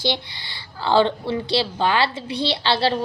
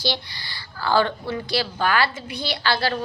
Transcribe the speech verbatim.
और उनके बाद भी अगर वो